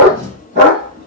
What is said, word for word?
(no speech)